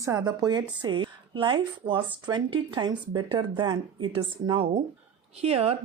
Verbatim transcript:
The poet says, life was twenty times better than it is now. Here